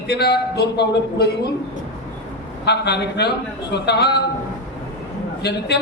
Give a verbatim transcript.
दोन पावलं पुढे येऊन हा कार्यक्रम स्वतः जनतेला